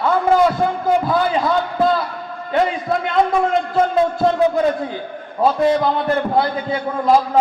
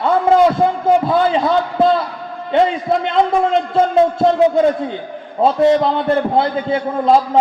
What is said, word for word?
আমরা অসংখ্য ভাই হাত পা এই ইসলামী আন্দোলনের জন্য উৎসর্গ করেছি। অতএব আমাদের ভয় দেখিয়ে কোনো লাভ নাই।